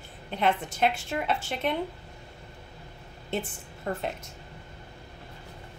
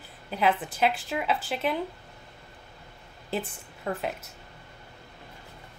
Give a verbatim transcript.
It has the texture of chicken. It's perfect.